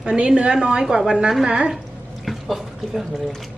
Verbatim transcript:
วันนี้เนื้อน้อยกว่าวันนั้นนะ